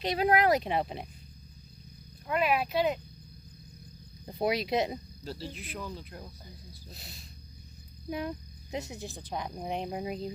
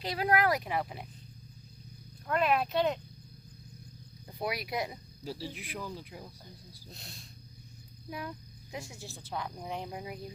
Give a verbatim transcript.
Even Riley can open it. Earlier I couldn't. Before you couldn't? Did, did you show them the trail and stuff? No. This is just a chatting with Amber and Ricky.